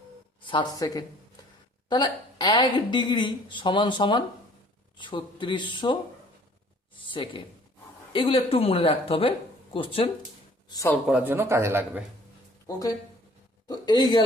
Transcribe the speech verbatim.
ষাট সেকেন্ড। তাহলে এক ডিগ্রি সমান সমান ছত্রিশশো সেকেন্ড। এগুলো একটু মনে রাখতে হবে, কোশ্চেন সলভ করার জন্য কাজে লাগবে। ওকে, তো এই গেল